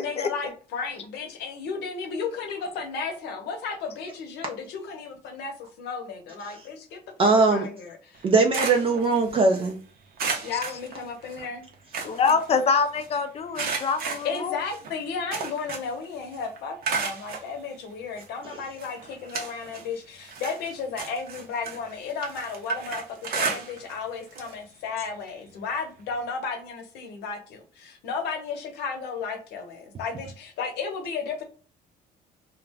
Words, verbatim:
nigga like Frank, bitch, and you didn't even, you couldn't even finesse him. What type of bitch is you that you couldn't even finesse a snow nigga? Like, bitch, get the fuck um, out of here. They made a new room, cousin. Y'all want me to come up in there? No, because all they gonna do is drop in the room. Exactly. Yeah, I ain't going in there. We ain't have fuck them. Like, that bitch weird. Don't nobody like kicking it around that bitch. That bitch is an angry black woman. It don't matter what a motherfucker say. That bitch always coming sideways. Why don't nobody in the city like you? Nobody in Chicago like your ass. Like, bitch, like, it would be a different...